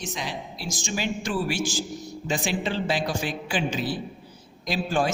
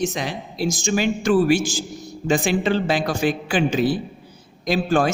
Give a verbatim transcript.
is an instrument through which the central bank of a country employs